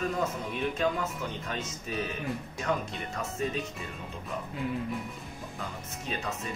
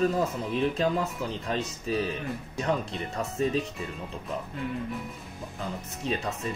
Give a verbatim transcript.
るのはそのウィルキャンマストに対して四半期で達成できてるのとか、あの月で達成